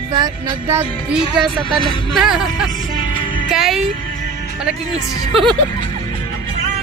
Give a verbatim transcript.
Nagdagdiga sa tanan kay malaking issue.